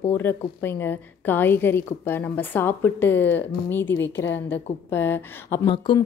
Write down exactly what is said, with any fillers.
போடுற குப்பைங்க, காய்கறி குப்பை, நம்ம சாப்பிட்டு மீதி வைக்கிற அந்த குப்பை, மக்கும்